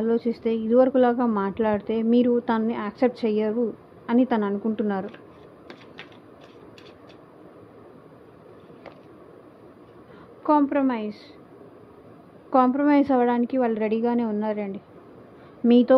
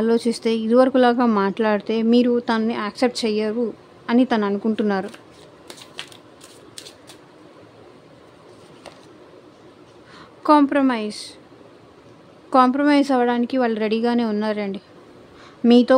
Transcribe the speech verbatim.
ఆలోచిస్తే ఇదివరకులాగా మాట్లాడితే మీరు తనని యాక్సెప్ట్ చెయ్యరు అని తను అనుకుంటున్నారు. కాంప్రమైజ్ కాంప్రమైజ్ అవ్వడానికి వాళ్ళు రెడీగానే ఉన్నారండి. మీతో